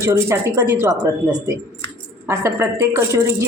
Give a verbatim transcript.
कचोरीसाठी कधीच वापरत नसते. असं प्रत्येक कचोरी जी